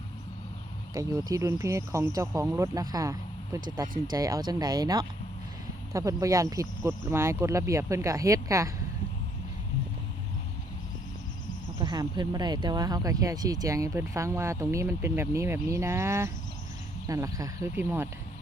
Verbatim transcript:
ก็อยู่ที่ดุลพินิจของเจ้าของรถนะคะเพิ่นจะตัดสินใจเอาจังไดเนาะถ้าเพิ่นบ่ย่านผิดกฎหมายกฎระเบียบเพิ่นก็เฮ็ดค่ะเขาก็ห้ามเพิ่นบ่ได้แต่ว่าเขาก็แค่ชี้แจงให้เพิ่นฟังว่าตรงนี้มันเป็นแบบนี้แบบนี้นะนั่นแหละค่ะคือพี่หมอด